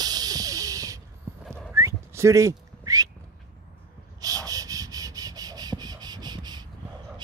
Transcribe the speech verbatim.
Sudi.